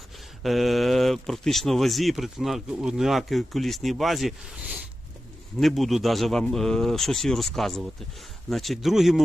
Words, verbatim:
е, практично вазі, при однаковій колісній базі. Не буду навіть вам е, щось розказувати. Значить, другий